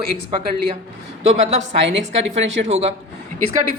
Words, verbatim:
X पकड़ लिया, तो मतलब साइन एक्स का डिफरेंशिएट होगा। इसका